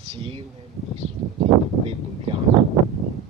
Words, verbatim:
Ціле місто, діти прибуляли.